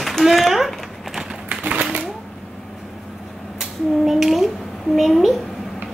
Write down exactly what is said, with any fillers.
Mom. Mimi. Mimi.